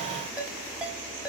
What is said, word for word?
(no speech)